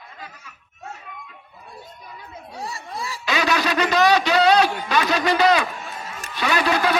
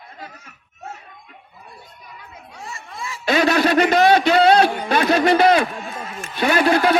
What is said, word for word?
এই দর্শকবৃন্দ দর্শকবৃন্দ সবাই দ্রুত